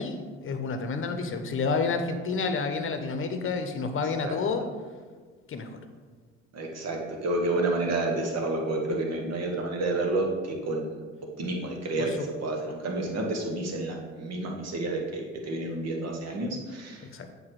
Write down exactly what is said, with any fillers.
es una tremenda noticia. Si le va bien a Argentina, le va bien a Latinoamérica, y si nos va bien a todos, qué mejor. Exacto, qué, qué buena manera de cerrarlo, porque creo que no hay, no hay otra manera de verlo que con optimismo, de creer que se pueda hacer un cambio, si no te sumís en las mismas miserias de que, que te vienen viendo hace años. Exacto.